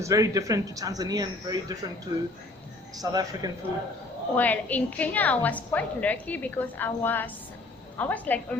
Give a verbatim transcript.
It's very different to Tanzanian, very different to South African food. Well, in Kenya I was quite lucky because I was I was like